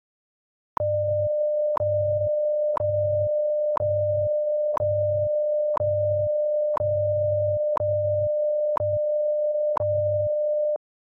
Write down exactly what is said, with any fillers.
(no speech)